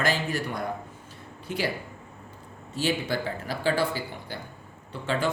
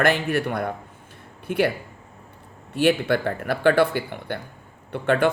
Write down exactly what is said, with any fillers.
बड़ा इंक्रीज है तुम्हारा, ठीक है। ये पेपर पैटर्न। अब कट ऑफ कितना होता है, तो कट ऑफ